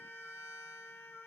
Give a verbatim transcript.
(no speech)